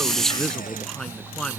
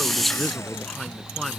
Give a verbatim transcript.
road is visible behind the climber.